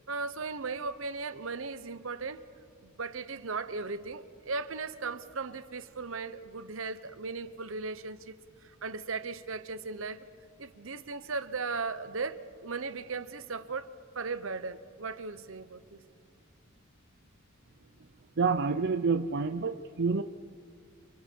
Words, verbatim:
Uh, so, in my opinion, money is important, but it is not everything. Happiness comes from the peaceful mind, good health, meaningful relationships, and satisfactions in life. If these things are the, there, money becomes a support for a burden. What you will say about this? Yeah, I agree with your point, but you know,